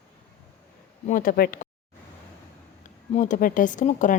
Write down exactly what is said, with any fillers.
మూత పెట్టుకు మూత పెట్టేసుకుని ఒక